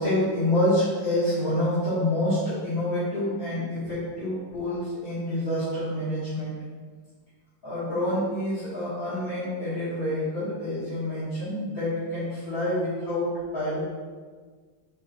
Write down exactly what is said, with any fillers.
emerged as one of the most innovative and effective tools in disaster management. A drone is an unmanned aerial vehicle, as you mentioned, that can fly without pilot